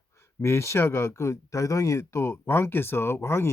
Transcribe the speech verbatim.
메시아가 그 다윗 왕이 또 왕께서 왕이